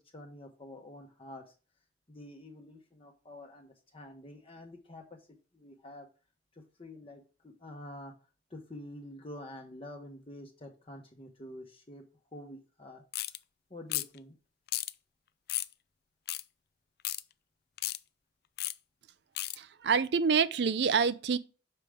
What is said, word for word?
journey of our own hearts, the evolution of our understanding, and the capacity we have to feel like uh, to feel, grow, and love in ways that continue to shape who we are. What do you think? Ultimately, I think